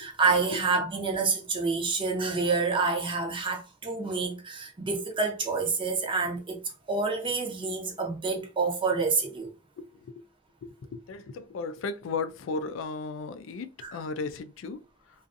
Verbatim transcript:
I have been in a situation where I have had to make difficult choices, and it always leaves a bit of a residue. That's the perfect word for uh, it, uh, residue.